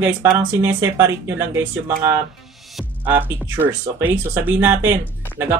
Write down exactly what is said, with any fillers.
Guys, parang sineseparate nyo lang guys yung mga uh, pictures. Okay? So sabihin natin, nag